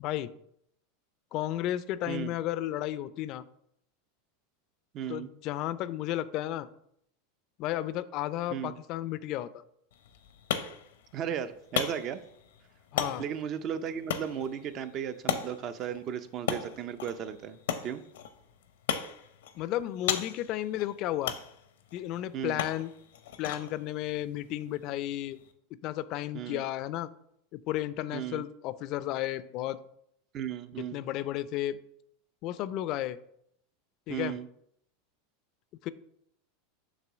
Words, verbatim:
भाई कांग्रेस के टाइम में हम्म। अगर लड़ाई होती ना, तो हम्म। जहां तक मुझे लगता है ना भाई, अभी तक आधा हम्म। पाकिस्तान मिट गया होता। अरे यार, ऐसा क्या? लेकिन हाँ। मुझे तो लगता है कि मतलब मोदी के टाइम पे ही अच्छा मतलब खासा इनको रिस्पॉन्स दे सकते हैं, मेरे को ऐसा लगता है। क्यों? मतलब मोदी के टाइम में देखो क्या हुआ कि इन्होंने हम्म। प्लान प्लान करने में मीटिंग बिठाई, इतना सब टाइम हम्म। किया है ना। पूरे इंटरनेशनल हम्म। ऑफिसर्स आए बहुत, हम्म। जितने हम्म। बड़े बड़े थे वो सब लोग आए। ठीक है। हम्म। फिर